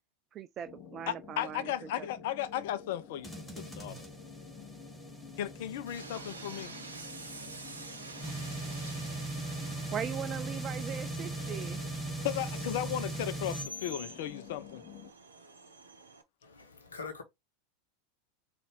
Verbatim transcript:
precept line upon line. I, I got, I got, I got, I got something for you, Sister Autumn. Can Can you read something for me? Why you want to leave Isaiah sixty? Because I, because I want to cut across the field and show you something. Cut across.